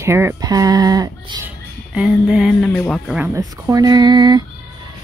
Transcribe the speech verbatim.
Carrot Patch. And then let me walk around this corner.